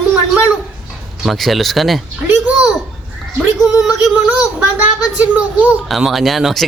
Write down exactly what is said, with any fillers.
Mga manok. Magselos ka na. Hali ko. Bari ko mo maging manok. Banda pansin mo ko. Ah, makanya no.